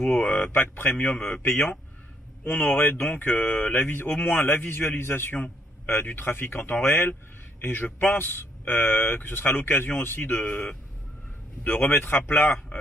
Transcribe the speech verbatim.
euh, pack premium euh, payant, on aurait donc euh, la, au moins la visualisation euh, du trafic en temps réel. Et je pense euh, que ce sera l'occasion aussi de, de remettre à plat euh,